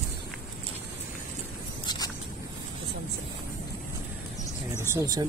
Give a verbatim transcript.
The sunset. Yeah, the sunset